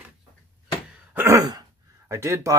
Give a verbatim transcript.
I did buy